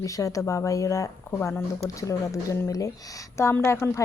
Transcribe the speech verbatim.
বিষয়ে তো বাবাই ওরা খুব আনন্দ করছিল ওরা দুজন মিলে। তো আমরা এখন